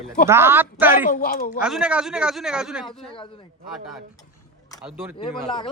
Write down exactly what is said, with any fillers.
दहा तारीख अजून एक अजून एक अजून एक अजून एक अजून एक आठ आठ अजून दोन